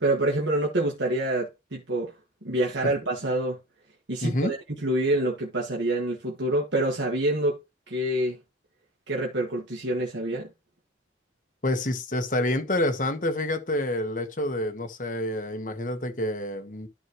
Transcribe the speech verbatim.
Pero, por ejemplo, ¿no te gustaría, tipo, viajar al pasado y sí Ujú. poder influir en lo que pasaría en el futuro, pero sabiendo qué qué repercusiones había? Pues sí, estaría interesante, fíjate, el hecho de, no sé, imagínate que mm,